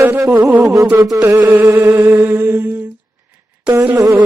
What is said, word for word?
പൂവ് തൊട്ട് തലോ